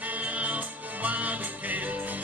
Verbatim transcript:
(no speech)